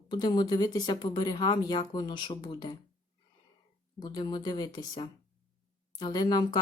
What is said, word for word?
Будемо дивитися по берегам, як воно що буде. Будемо дивитися. Але нам